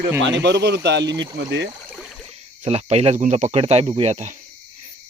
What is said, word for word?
पाणी बरोबर होता लिमिट मध्ये. चला पहिलाच गुंजा पकडताय, बघूया आता